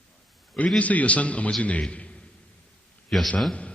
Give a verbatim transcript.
Öyleyse yasanın amacı neydi? Yasa,